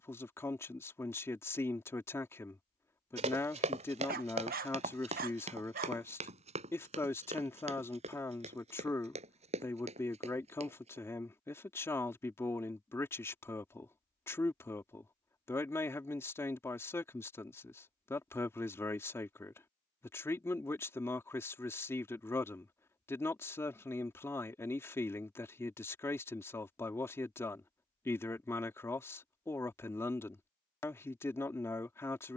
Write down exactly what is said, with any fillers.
scruples of conscience when she had seemed to attack him, but now he did not know how to refuse her request. If those ten thousand pounds were true, they would be a great comfort to him. If a child be born in British purple, true purple, though it may have been stained by circumstances, that purple is very sacred. The treatment which the Marquis received at Rudham did not certainly imply any feeling that he had disgraced himself by what he had done, either at Manor Cross or up in London. Now he did not know how to